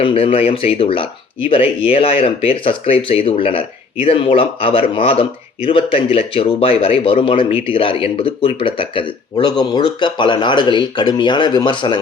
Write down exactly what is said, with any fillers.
நிர்ணயம் செய்துள்ளார். இவரை ஏழாயிரம் பேர் சப்ஸ்கிரைப் செய்து உள்ளனர். இதன் மூலம் அவர் மாதம் இருபத்தஞ்சு லட்சம் ரூபாய் வரை வருமானம் ஈட்டுகிறார் என்பது குறிப்பிடத்தக்கது. உலகம் முழுக்க பல நாடுகளில் கடுமையான விமர்சனங்கள்